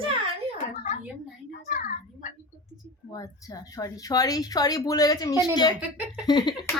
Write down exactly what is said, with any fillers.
আচ্ছা sorry sorry sorry ভুল হয়ে গেছে মিস্টেক।